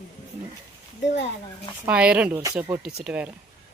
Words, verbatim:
പയറുണ്ട് കുറച്ച് പൊട്ടിച്ചിട്ട് വേറെ